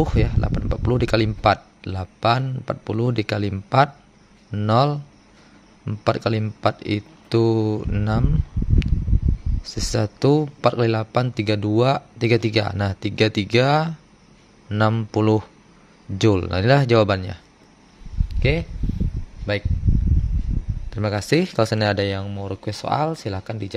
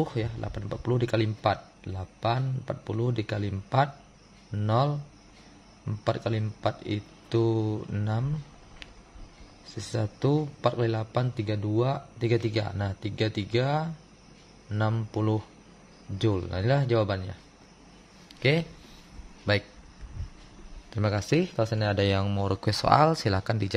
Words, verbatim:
ya, delapan empat puluh dikali empat, delapan empat puluh dikali empat, nol, empat kali empat itu enam, sisa satu, empat kali delapan, tiga puluh dua, tiga puluh tiga. Nah, tiga puluh tiga, enam puluh joule. Nah, inilah jawabannya. Oke, baik. Terima kasih. Kalau seandainya ada yang mau request soal, silahkan dijawab.